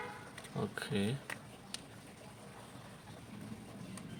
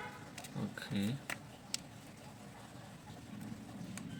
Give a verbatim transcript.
Okay.